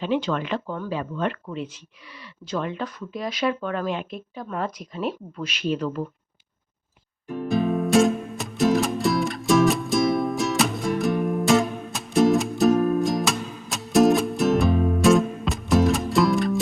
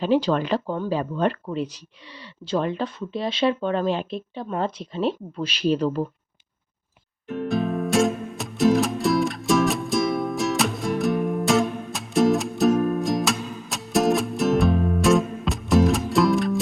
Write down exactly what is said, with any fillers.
এখানে জলটা কম ব্যবহার করেছি। জলটা ফুটে আসার পর আমি এক একটা মাছ এখানে বসিয়ে দেবো।